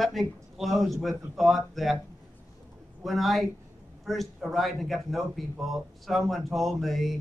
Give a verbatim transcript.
Let me close with the thought that when I first arrived and got to know people, someone told me